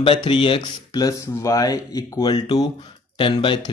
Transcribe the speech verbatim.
by three x plus y equal to ten by three.